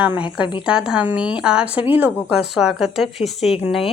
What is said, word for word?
नाम है कविता धामी। आप सभी लोगों का स्वागत है फिर से एक नए